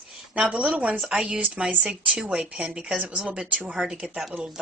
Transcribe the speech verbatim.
Now the little ones, I used my Zig two-way pin because it was a little bit too hard to get that little